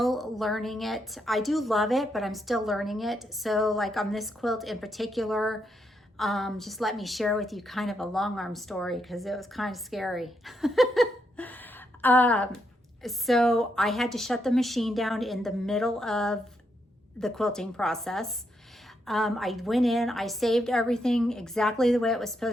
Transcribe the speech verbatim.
learning it. I do love it, but I'm still learning it. So like on this quilt in particular, um, just let me share with you kind of a long arm story because it was kind of scary. um, so I had to shut the machine down in the middle of the quilting process. Um, I went in, I saved everything exactly the way it was supposed